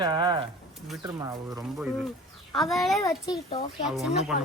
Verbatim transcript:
விட்டுருமா, அவ ரொம்ப இது அவளே வச்சுக்கிட்டோம்.